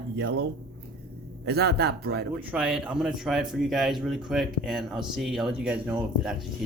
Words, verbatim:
yellow. It's not that bright. We'll try it. I'm gonna try it for you guys really quick, and I'll see. I'll let you guys know if it actually tastes